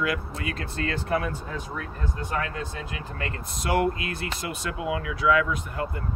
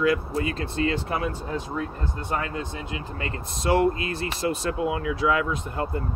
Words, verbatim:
Grip, what you can see is Cummins has, re has designed this engine to make it so easy, so simple on your drivers to help them